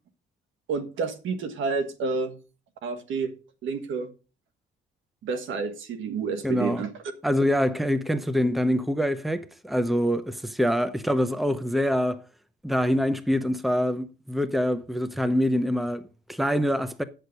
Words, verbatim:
Und das bietet halt äh, AfD, Linke besser als C D U, S P D. Genau. Ne? Also ja, kennst du den Dunning-Kruger-Effekt? Also es ist ja, ich glaube, das ist auch sehr da hineinspielt. Und zwar wird ja für soziale Medien immer kleine Aspekte